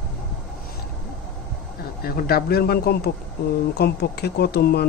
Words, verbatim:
এখন ডাব্লিউ এর মান কমপক্ষে কত মান